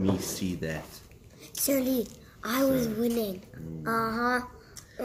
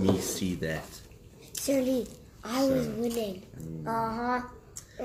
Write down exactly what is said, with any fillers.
me see that. Sorry, I so, was winning. Mm. Uh-huh.